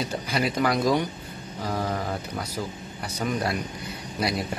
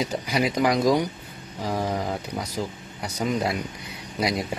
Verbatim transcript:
Hani Temanggung uh, termasuk asem dan nggak nyegerak.